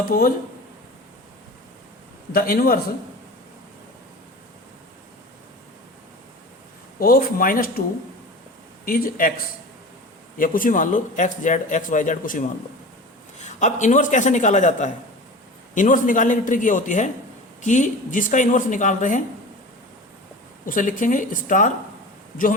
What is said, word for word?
suppose the inverse of minus to is x, या कुछ भी मान लो, x z x y z कुछ भी मान लो। अब इनवर्स कैसे निकाला जाता है? इनवर्स निकालने की ट्रिक ये होती है कि जिसका इनवर्स निकाल रहे हैं उसे लिखेंगे स्टार, जो